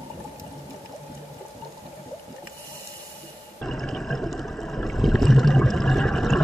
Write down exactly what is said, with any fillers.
(no speech)